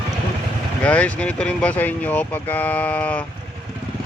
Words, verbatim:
Guys, ganito rin ba sa inyo pagka